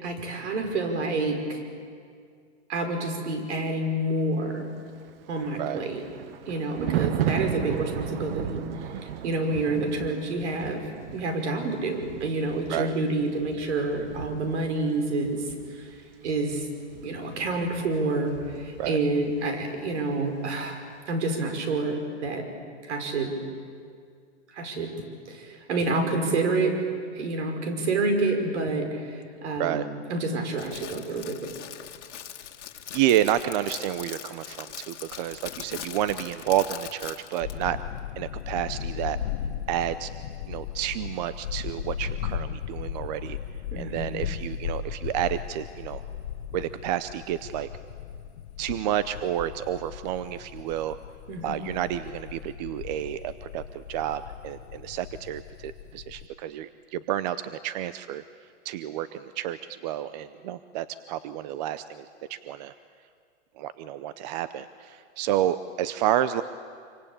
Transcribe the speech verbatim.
I kinda feel like I would just be adding more on my Right. plate, you know, because that is a big responsibility. You know, when you're in the church, you have you have a job to do. uh, You know, it's your Right. duty to make sure all the monies is is you know accounted for, Right. and I, I- you know, I'm just not sure that I should I should. I mean, I'll consider it. You know, I'm considering it, but Right. um, I'm just not sure I should go through with it. Yeah, and I can understand where you're coming from too, because like you said, you want to be involved in the church, but not in a capacity that adds, you know, too much to what you're currently doing already. And then if you, you know, if you add it to, you know, where the capacity gets like too much or it's overflowing, if you will, uh, you're not even going to be able to do a, a productive job in, in the secretary posi- position because your your burnout's going to transfer to your work in the church as well. And you know that's probably one of the last things that you want to want you know want to happen. So as far as